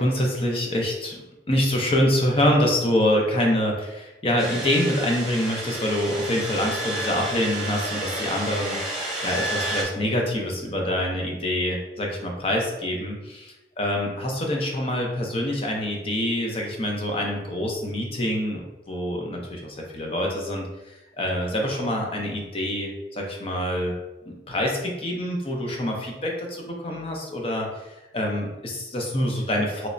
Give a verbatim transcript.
Grundsätzlich echt nicht so schön zu hören, dass du keine, ja, Ideen mit einbringen möchtest, weil du auf jeden Fall Angst vor dieser Ablehnung hast und dass die anderen, ja, etwas vielleicht Negatives über deine Idee, sage ich mal, preisgeben. Ähm, hast du denn schon mal persönlich eine Idee, sage ich mal, in so einem großen Meeting, wo natürlich auch sehr viele Leute sind, äh, selber schon mal eine Idee, sage ich mal, preisgegeben, wo du schon mal Feedback dazu bekommen hast? Oder, ähm, ist das nur so deine